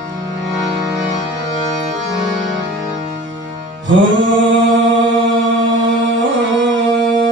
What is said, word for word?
Oh